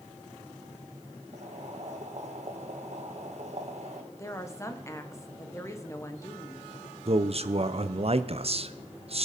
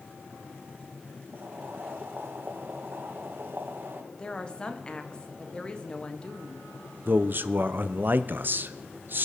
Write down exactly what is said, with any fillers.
There are some acts that there is no undoing. Those who are unlike us